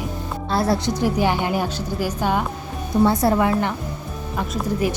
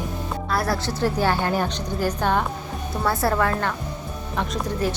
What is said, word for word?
आज अक्षय तृतीया आहे आणि अक्षय तृतीयेचा तुम्हा सर्वांना अक्षय तृतीयेच्या